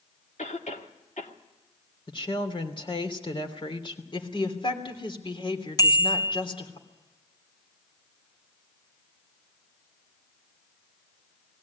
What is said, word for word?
The children tasted after each. If the effect of his behavior does not justify